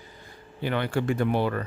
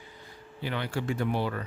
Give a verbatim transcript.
You know, it could be the motor.